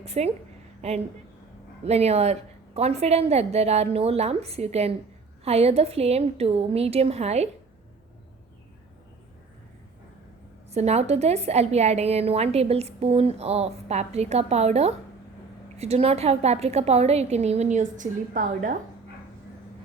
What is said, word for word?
mixing, and when you're confident that there are no lumps, you can higher the flame to medium high. So now to this I'll be adding in one tablespoon of paprika powder. If you do not have paprika powder, you can even use chili powder.